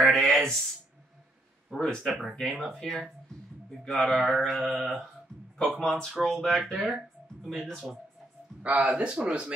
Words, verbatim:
There it is. We're really stepping our game up here. We've got our uh, Pokemon scroll back there. Who made this one? Uh, this one was made